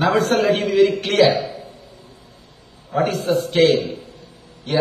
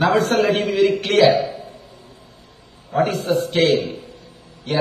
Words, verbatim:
Now, sir, let me be very clear. What is the scale?